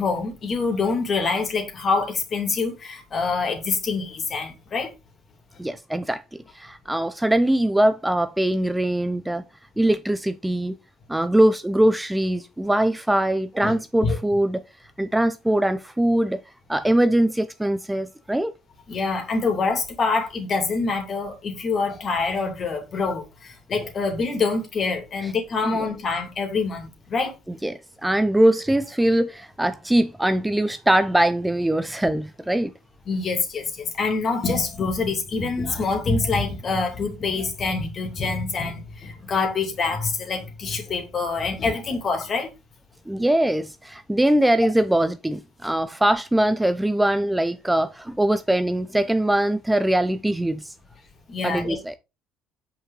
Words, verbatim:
home, you don't realize like how expensive uh, existing is, and right. Yes, exactly. Uh, suddenly you are uh, paying rent, uh, electricity, uh, glos- groceries, wi-fi, transport food and transport and food, uh, emergency expenses, right? Yeah, and the worst part, it doesn't matter if you are tired or uh, broke. Like, uh, bill don't care, and they come on time every month, right? Yes, and groceries feel uh, cheap until you start buying them yourself, right? Yes, yes, yes. And not just groceries, even small things like uh, toothpaste and detergents and garbage bags, like tissue paper and everything costs, right? Yes, then there is a budgeting. Uh, first month, everyone like uh, overspending. Second month, uh, reality hits. What Yeah, did you like say?